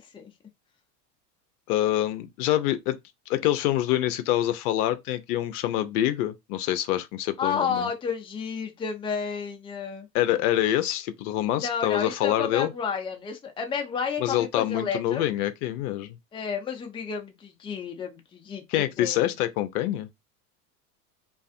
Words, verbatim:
Sim. Ahm, já vi a- aqueles filmes do início que estavas a falar, tem aqui um que se chama Big, não sei se vais conhecer pelo nome. Oh, teu giro também. eh. Era, era esse tipo de romance que Não, estavas não, a isso é com falar a dele, Meg Ryan. Esse- a Meg Ryan é mas ele qualquer está coisa muito Ledger. novinho aqui mesmo. É, mas o Big é muito giro, é muito giro Quem é que também. disseste? É com quem?